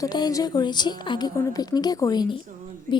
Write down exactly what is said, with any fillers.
ততটা এনজয় করেছি আগে কোনো পিকনিকে করিনি।